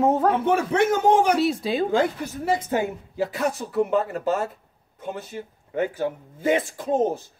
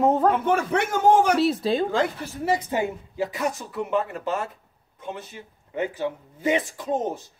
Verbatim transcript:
Over. I'm going to bring them over. Please do. Right, because the next time your cats will come back in a bag. Promise you. Right, because I'm this close